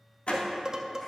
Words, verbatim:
(no speech)